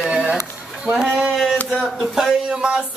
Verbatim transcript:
Yeah. My hands up to pay my